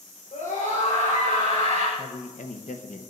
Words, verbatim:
Have we any definite